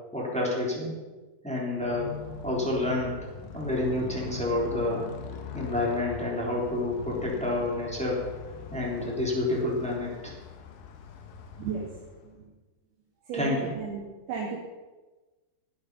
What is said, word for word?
podcast also, and uh, also learned very new things about the environment and how to protect our nature and this beautiful planet. Yes. Same Thank here. you. And thank you.